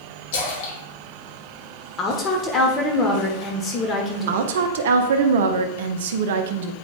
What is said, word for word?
I'll talk to Alfred and Robert and see what I can do. I'll talk to Alfred and Robert and see what I can do.